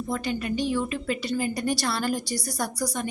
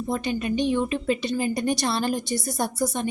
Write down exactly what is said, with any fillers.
Important అండి. YouTube పెట్టిన వెంటనే ఛానల్ వచ్చేసి సక్సెస్ అనేది